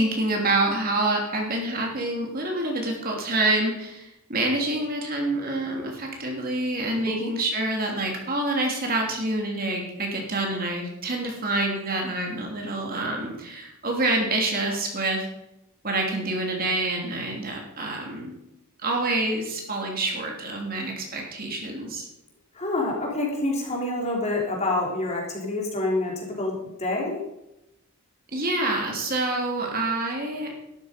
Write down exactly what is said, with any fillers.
thinking about how I've been having a little bit of a difficult time managing my time um, effectively and making sure that like all that I set out to do in a day I get done. And I tend to find that I'm a little um, over ambitious with what I can do in a day, and I end up um, always falling short of my expectations. Huh. Okay. Can you tell me a little bit about your activities during a typical day? Yeah, so I